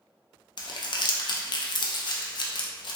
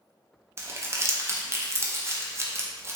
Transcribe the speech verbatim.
(no speech)